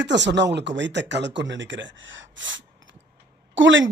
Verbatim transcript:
சொன்னால் உங்களுக்கு வயிற்ற கலக்கும்னு நினைக்கிறேன். கூலிங்